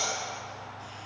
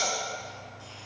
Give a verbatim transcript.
(no speech)